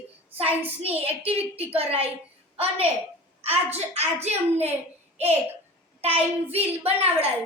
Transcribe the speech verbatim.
સાયન્સની એક્ટિવિટી કરાઈ અને આજ આજે અમને એક ટાઈમ વ્હીલ બનાવડાવ્યું.